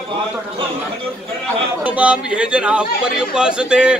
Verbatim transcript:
हे जनाः पर्युपासते